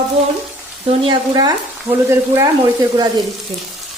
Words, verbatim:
লবণ, ধনিয়া গুঁড়া, হলুদের গুঁড়া, মরিচের গুঁড়া দিয়ে দিচ্ছি।